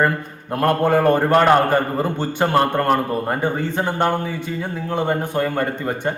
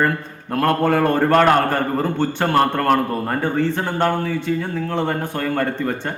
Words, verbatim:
നമ്മളെപ്പോലെയുള്ള ഒരുപാട് ആൾക്കാർക്ക് വെറും പുച്ഛം മാത്രമാണ് തോന്നുന്നത്. അതിൻ്റെ റീസൺ എന്താണെന്ന് ചോദിച്ചു കഴിഞ്ഞാൽ നിങ്ങൾ തന്നെ സ്വയം വരുത്തി വെച്ച